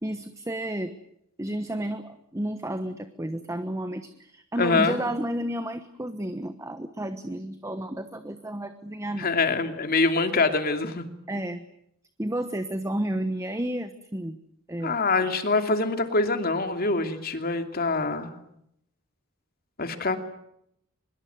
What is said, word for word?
Isso que você a gente também não não faz muita coisa, sabe, normalmente ah, no Dia das Aham. Mães é minha mãe que cozinha. Ai, tadinha, a gente falou: "Não, dessa vez você não vai cozinhar não". É, é meio mancada mesmo. É. E você, vocês vão reunir aí, assim, é Ah, a gente não vai fazer muita coisa não, viu? A gente vai estar vai ficar